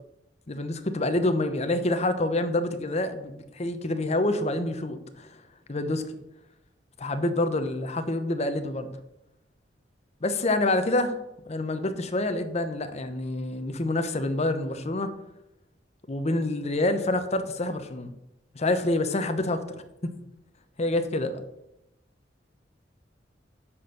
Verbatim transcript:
ليفاندوسكي كنت بقلده لما يبقى عليه كده حركه وبيعمل ضربه الجزاء، بتلاقيه كده بيهوش وبعدين بيشوط. ليفاندوسكي. فحبيت برضه الحركه دي بقلده برضه. بس يعني بعد كده لما كبرت شويه لقيت بقى إن لا يعني ان في منافسه بين بايرن وبرشلونه وبين الريال، فانا اخترت الصراحه برشلونه. مش عارف ليه بس انا حبيتها اكتر. هي جت كده بقى.